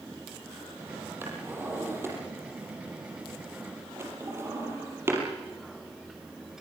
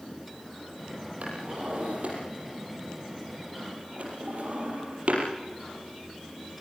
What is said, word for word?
(no speech)